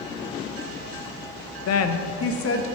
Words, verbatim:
Then he said